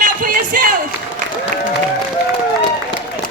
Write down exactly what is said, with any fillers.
For yourself.